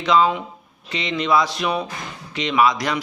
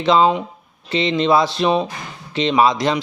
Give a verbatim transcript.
गांव के निवासियों के माध्यम